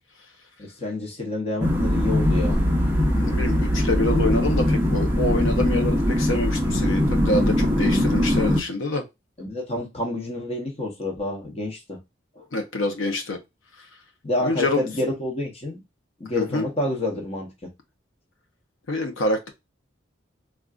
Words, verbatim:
E, sence seriden devam etmeleri iyi oldu ya. Ben üçte biraz oynadım da pek o, o oynadığım yerlerde pek sevmemiştim seriyi. Tabii daha da çok değiştirilmişler dışında da. E, bir de tam tam gücünün değildi ki o sırada, daha gençti. Evet, biraz gençti. Bir de ana karakter Geralt... Geralt olduğu için Geralt olmak daha güzeldir mantıken. Ne bileyim, karakter